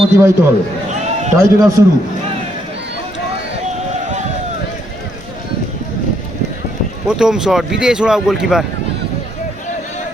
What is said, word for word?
অতিবাহিত হবে। টাইব্রেকার শুরু। প্রথম শট বিদেশ ওড়াও গোলকিপার।